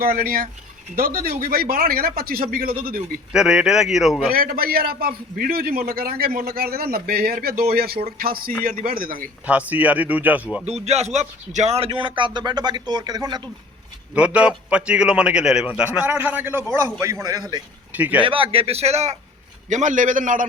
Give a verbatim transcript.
ਕਰ ਲੈਣੀਆਂ ਦੁੱਧ ਦੇਊਗੀ ਬਾਈ ਬਾਹਲਾ ਨਹੀਂ ਕਹਿੰਦਾ ਪੱਚੀ ਛੱਬੀ ਕਿਲੋ ਦੁੱਧ ਦੇਊਗੀ। ਤੇ ਰੇਟ ਇਹਦਾ ਕੀ ਰਹੂਗਾ? ਰੇਟ ਬਾਈ ਯਾਰ ਆਪਾਂ ਵੀਡੀਓ 'ਚ ਮੁੱਲ ਕਰਾਂਗੇ, ਮੁੱਲ ਕਰ ਦੇਣਾ ਨੱਬੇ ਹਜ਼ਾਰ ਰੁਪਏ, ਦੋ ਹਜ਼ਾਰ ਛੋੜ ਅਠਾਸੀ ਹਜ਼ਾਰ ਦੀ ਬੈਠ ਦੇ ਦਾਂਗੇ। ਅਠਾਸੀ ਹਜ਼ਾਰ ਦੀ ਦੂਜਾ ਸੂਆ ਦੂਜਾ ਸੂਆ ਜਾਣ ਜੂਣ ਕੱਦ ਬੈੱਡ ਬਾਕੀ ਤੋੜ ਕੇ ਦੇਖੋ ਨਾ ਤੂੰ ਦੁੱਧ ਪੱਚੀ ਕਿਲੋ ਮੰਨ ਕੇ ਲੈ ਲੈ ਬੰਦਾ ਹਨਾ। ਸਤਾਰਾਂ ਅਠਾਰਾਂ ਕਿਲੋ ਬੋਲਾ ਹੋ ਬਾਈ ਹੁਣ ਇਹਦੇ ਥੱਲੇ। ਠੀਕ ਹੈ। ਲੇਵਾ ਅੱਗੇ ਪਿੱਛੇ ਦਾ ਜਮਾ ਲੇਵੇ ਤੇ ਨਾੜਾ